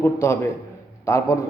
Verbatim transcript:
করতে হবে। তারপর